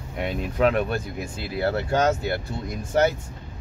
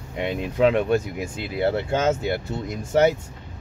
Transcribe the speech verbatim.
And in front of us you can see the other cars. There are two insides.